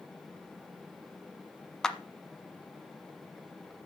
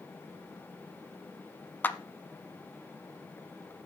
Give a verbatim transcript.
(no speech)